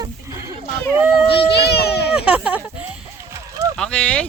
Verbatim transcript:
Okay.